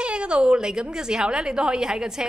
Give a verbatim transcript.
車嗰度嚟緊嘅時候咧，你都可以喺個車